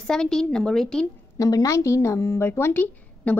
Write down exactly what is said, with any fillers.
seventeen, number eighteen, number nineteen, number twenty, number